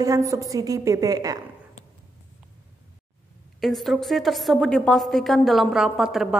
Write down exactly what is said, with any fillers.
dengan subsidi B B M. Instruksi tersebut dipastikan dalam rapat terbatas